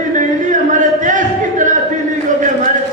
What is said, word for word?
नहीं हमारे देश की तरह